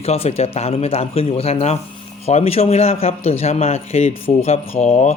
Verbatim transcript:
ก็เฟดจะตามหรือไม่ตามขึ้นอยู่กับท่านนะขอให้มีโชคมีลาภครับตื่นเช้ามาเครดิตฟูลครับขอ